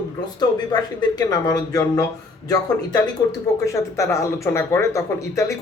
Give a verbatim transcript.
গ্রস্ত অভিবাসীদেরকে নামানোর জন্য যখন ইতালি কর্তৃপক্ষের সাথে তারা আলোচনা করে তখন ইতালি